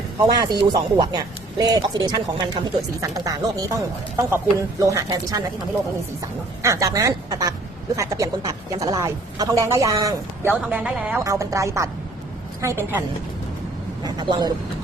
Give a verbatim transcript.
เพราะว่า ซี ยู สอง บวกเนี่ยเลขออกซิเดชันของมันทำให้เกิดสีสันต่างๆโลกนี้ต้องต้องขอบคุณโลหะแทรนซิชันนะที่ทำให้โลกนี้มีสีสันอ่ะจากนั้นตัดลูกค้าจะเปลี่ยนคนตัดยำสารละลายเอาทองแดงได้ยังเดี๋ยวทองแดงได้แล้วเอากรรไกรตัดให้เป็นแผ่นนะตัวเลย